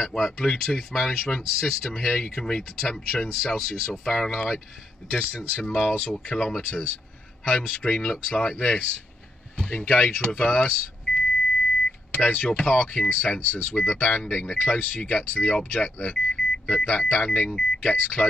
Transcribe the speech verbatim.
Network Bluetooth management system. Here you can read the temperature in Celsius or Fahrenheit, the distance in miles or kilometers. Home screen looks like this. Engage reverse. There's your parking sensors with the banding. The closer you get to the object, the, that, that banding gets closer.